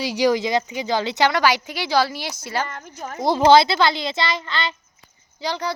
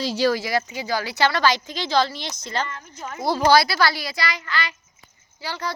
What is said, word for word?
এই যে ওই জায়গা থেকে জল দিচ্ছে, আমরা বাইরে থেকেই জল নিয়ে এসেছিলাম, ও ভয়তে পালিয়ে গেছে। আয় আয় জল খাও।